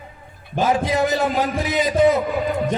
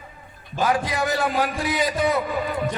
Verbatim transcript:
બહારથી આવેલા મંત્રીએ તો